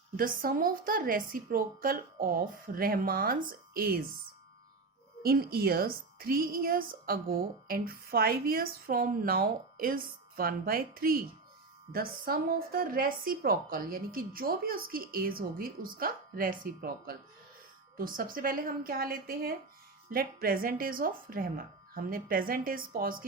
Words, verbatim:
The sum of the reciprocal of Rahman's is in years three years ago and five years from now is one by three. The sum of the reciprocal यानी कि जो भी उसकी as होगी उसका reciprocal. तो सबसे पहले हम क्या लेते हैं, late present as of Rahman. हमने प्रेजेंट एज पॉज की